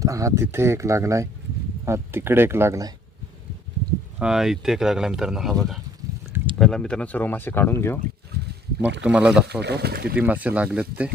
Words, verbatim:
हा तिथे एक लागलाय, हा तिकडे एक लागलाय, हा इथे एक लागलाय मित्रांनो. हा बघा, पहिला मित्रांनो सर्व मासे काढून घेऊ, मग तुम्हाला दाखवतो किती मासे लागलेत ते.